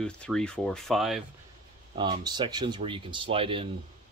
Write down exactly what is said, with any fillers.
three, four, five um, sections where you can slide in